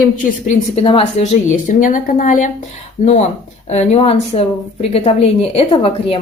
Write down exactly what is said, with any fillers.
Крем-чиз, в принципе, на масле уже есть у меня на канале, но нюансы в приготовлении этого крема